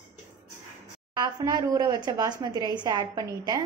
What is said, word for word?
Half an hour ஊற வச்ச பாஸ்மதி ரைஸை ஆட் பண்ணிட்டேன்.